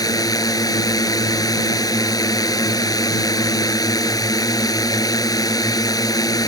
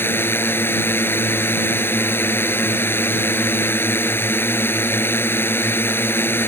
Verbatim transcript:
(no speech)